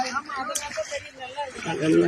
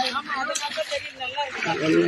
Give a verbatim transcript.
நல்லா